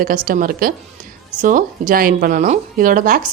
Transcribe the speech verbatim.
கஸ்டமருக்கு. So join பண்ணணும். இதோட பேக்